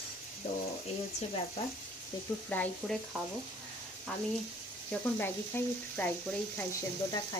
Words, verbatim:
তো এই হচ্ছে ব্যাপার, একটু ফ্রাই করে খাবো। আমি যখন ম্যাগি খাই একটু ফ্রাই করেই খাই, সেদ্ধটা খাই।